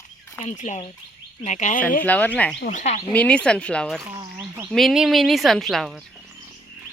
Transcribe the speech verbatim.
sunflower नाही काय sunflower नाही mini sunflower mini mini sunflower